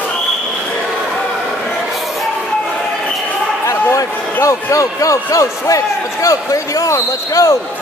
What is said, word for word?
Attaboy. Go, go, go, go. Switch. Let's go. Clear the arm. Let's go.